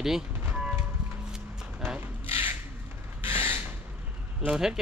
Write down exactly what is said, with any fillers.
đi. Đấy. Lột hết cái